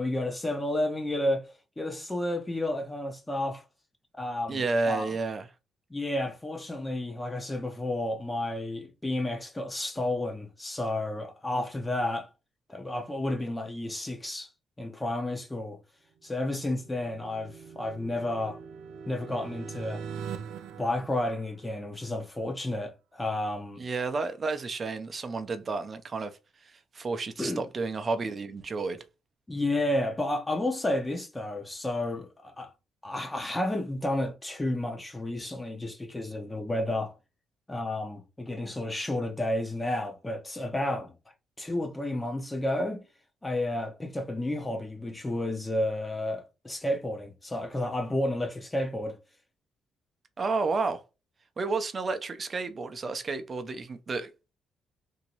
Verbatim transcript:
you go to seven eleven, get a get a Slurpee, all that kind of stuff. Um, yeah, um, yeah. Yeah, unfortunately, like I said before, my B M X got stolen. So after that, that I would have been like year six in primary school. So ever since then, I've I've never never gotten into bike riding again, which is unfortunate. Um, Yeah, that that is a shame that someone did that and then kind of forced you to stop doing a hobby that you enjoyed. yeah, but I, I will say this though. So I, I I haven't done it too much recently, just because of the weather. Um, we're getting sort of shorter days now, but about like two or three months ago, I uh, picked up a new hobby, which was uh, skateboarding. So, because I, I bought an electric skateboard. Oh wow. Wait, what's an electric skateboard? Is that a skateboard that you can that